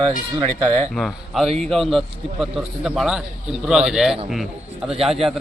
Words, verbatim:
ನಡೀತಾ ಇದೆ. ಆದ್ರೆ ಈಗ ಒಂದು ಹತ್ತು ಇಪ್ಪತ್ತು ವರ್ಷದಿಂದ ಬಹಳ ಇಂಪ್ರೂವ್ ಆಗಿದೆ. ಅದು ಜಾತಿ ಜಾತ್ರೆ